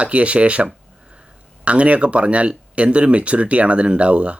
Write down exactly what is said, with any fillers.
ആക്കിയ ശേഷം അങ്ങനെയൊക്കെ പറഞ്ഞാൽ എന്തൊരു മെച്യൂരിറ്റിയാണ് അതിനുണ്ടാവുക?